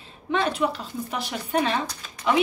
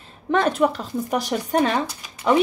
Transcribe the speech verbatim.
ما اتوقع خمسطعش سنة او